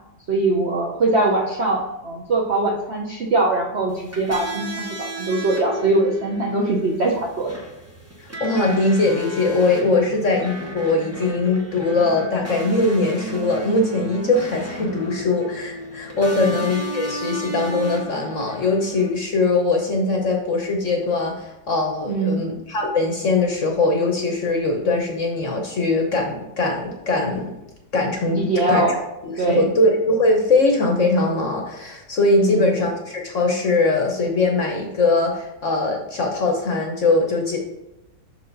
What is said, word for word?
所以我会在晚上嗯做好晚餐吃掉，然后直接把中餐和早餐都做掉，所以我的三餐都是自己在家做的。哇，理解理解，我我是在英国已经读了大概六年书了，目前依旧还在读书。我很能理解学习当中的繁忙，尤其是我现在在博士阶段，呃，嗯，嗯，看文献的时候，尤其是有一段时间你要去赶赶赶赶成赶成 ，D D L，的时候，对，对，就会非常非常忙，所以基本上就是超市随便买一个呃小套餐就就解